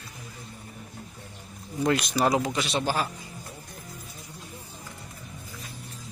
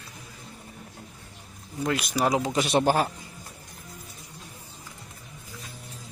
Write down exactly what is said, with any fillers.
Boys, nalubog kasi sa baha.